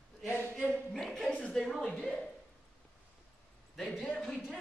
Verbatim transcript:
And in many cases, they really did. They did. We did